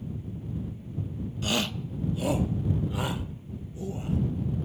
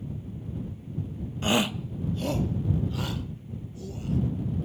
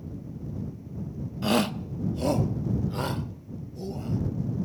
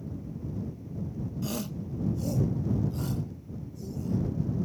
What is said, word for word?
(no speech)